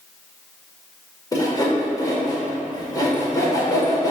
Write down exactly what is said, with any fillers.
(no speech)